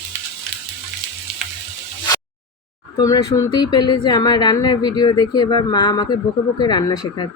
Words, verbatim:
তোমরা শুনতেই পেলে যে আমার রান্নার ভিডিও দেখে এবার মা আমাকে বকে বকে রান্না শেখাচ্ছে।